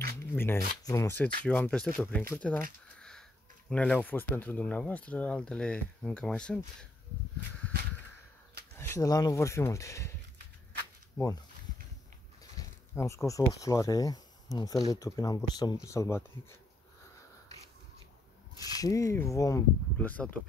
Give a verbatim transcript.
Bine, frumuseți eu am peste tot prin curte, dar unele au fost pentru dumneavoastră, altele încă mai sunt. Și de la anul vor fi multe. Bun. Am scos o floare, un fel de topinambur sălbatic. Și vom lăsa topinambur